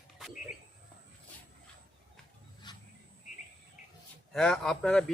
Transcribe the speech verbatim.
হ্যাঁ আপনারা